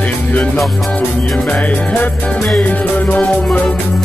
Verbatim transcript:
In de nacht toen je mij hebt meegenomen.